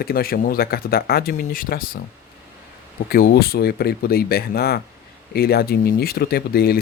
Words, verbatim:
que nós chamamos a carta da administração. Porque o urso, para ele poder hibernar, ele administra o tempo dele, ele